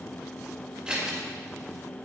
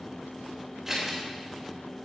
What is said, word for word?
(no speech)